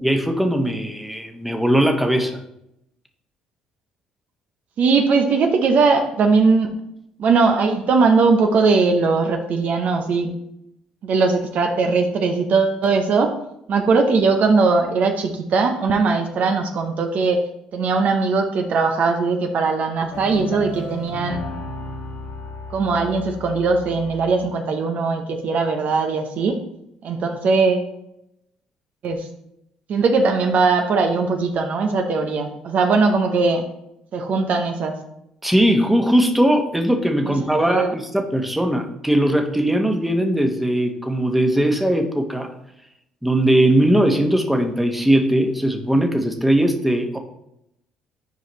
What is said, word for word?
Y ahí fue cuando me, me voló la cabeza. Sí, pues fíjate que esa también, bueno, ahí tomando un poco de los reptilianos y de los extraterrestres y todo eso, me acuerdo que yo cuando era chiquita, una maestra nos contó que tenía un amigo que trabajaba así de que para la NASA y eso de que tenían como aliens escondidos en el área cincuenta y uno y que si era verdad y así. Entonces, es, siento que también va por ahí un poquito, ¿no? Esa teoría. O sea, bueno, como que se juntan esas. Sí, ju- justo es lo que me contaba esta persona, que los reptilianos vienen desde, como desde esa época, donde en mil novecientos cuarenta y siete se supone que se estrella este